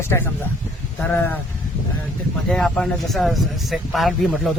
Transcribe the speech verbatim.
आहे समजा तर म्हणजे आपण जसं पार्ट बी म्हटलं होतं